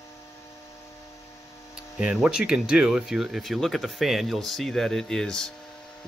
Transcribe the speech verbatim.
And what you can do, if you if you look at the fan, you'll see that it is